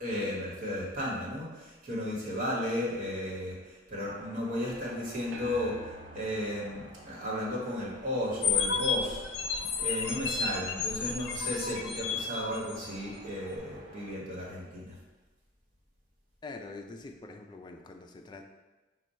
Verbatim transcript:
eh, me refiero de España, ¿no? Que uno dice, vale, eh, pero no voy a estar diciendo, eh, hablando con el os o el vos, eh, no me sale. Entonces no sé si a ti te ha pasado algo así eh, viviendo en Argentina. Claro, es decir, por ejemplo, bueno, cuando se trata